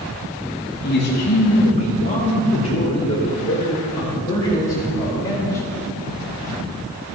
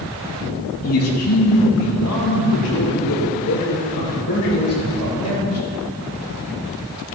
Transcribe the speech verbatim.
E esse time will be nothing but joy to go to every controversial X T R match.